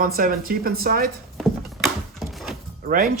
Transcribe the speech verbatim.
one seven cheap inside. Range